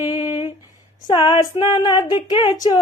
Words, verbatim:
सास ननद के चो